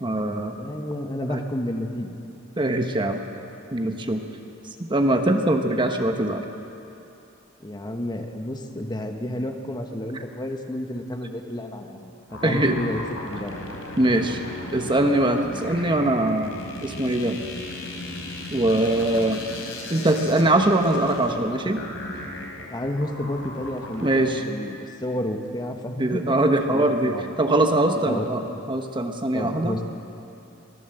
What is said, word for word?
آه انا بحكم بالنتيجة. ايش يا عم اللي تشوف، بس لما تخسر ما ترجعش بقى تزعل. يا عم بص، ده دي هنحكم عشان لو انت كويس ننزل نكمل بقية اللعبة على القهوة. فتعالى نشوف مين اللي هيكسب المرة. ماشي، اسألني بقى، انت تسألني وانا اسمه ايه ده، و انت هتسألني عشرة وانا هسألك عشرة. ماشي تعالى هوست بارتي تاني عشان ماشي الصور وبتاع فاهم. دي اه دي حوار دي. طب خلاص هوست، اه هوست انا ثانية اه واحدة. هوست